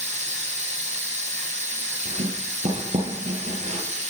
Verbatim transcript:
(no speech)